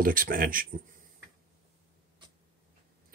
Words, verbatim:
expansion.